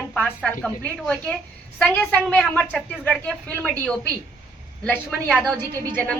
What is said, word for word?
पाँच साल कंप्लीट हुए के संगे संग में हमारे छत्तीसगढ़ के फिल्म डीओपी लक्ष्मण यादव जी के भी जन्म